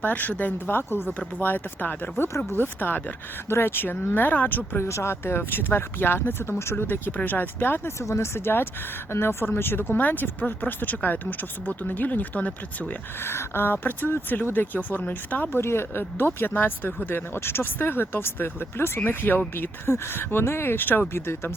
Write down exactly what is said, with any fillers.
перший день-два, коли ви прибуваєте в табір. Ви прибули в табір. До речі, не раджу приїжджати в четвер-п'ятницю, тому що люди, які приїжджають в п'ятницю, вони сидять, не оформлюючи документів, просто чекають, тому що в суботу-неділю ніхто не працює. Працюють ці люди, які оформлюють в таборі до п'ятнадцятої години. От що встигли, то встигли. Плюс у них є обід. Вони ще обідають там